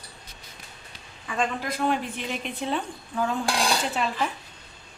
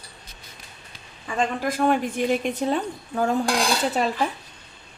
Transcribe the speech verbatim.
আধা ঘন্টা সময় ভিজিয়ে রেখেছিলাম, নরম হয়ে গেছে চালটা।